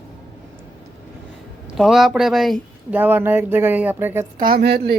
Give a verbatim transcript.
તો હવે આપણે ભાઈ જવાના એક જગ્યાએ આપણે કામ છે એટલે